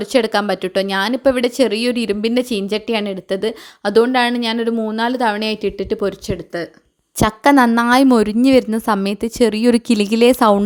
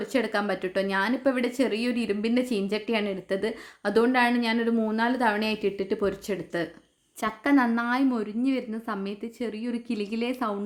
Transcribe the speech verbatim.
കുറച്ചെടുക്കാൻ പറ്റും കേട്ടോ. ഞാനിപ്പോൾ ഇവിടെ ചെറിയൊരു ഇരുമ്പിൻ്റെ ചീഞ്ചട്ടിയാണ് എടുത്തത്. അതുകൊണ്ടാണ് ഞാനൊരു മൂന്നാല് തവണയായിട്ട് ഇട്ടിട്ട് പൊരിച്ചെടുത്തത്. ചക്ക നന്നായി മൊരിഞ്ഞ് വരുന്ന സമയത്ത് ചെറിയൊരു കിലുകിലേ സൗണ്ട്